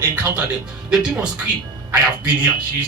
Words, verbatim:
encounter them. The demon scream, I have been here. She's